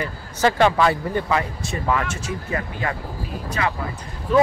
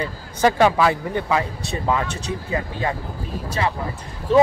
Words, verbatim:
စက္ကန့်ပိုင်းမိနစ်ပိုင်းအချိန်မှာချက်ချင်းပြန်ပြရပြီးဒီကြပါ